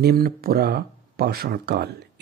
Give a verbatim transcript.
निम्न पुरा पाषाण काल।